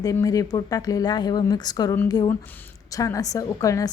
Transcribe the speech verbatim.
ते मिरीपूड टाकलेलं आहे व मिक्स करून घेऊन छान असं उकळण्यास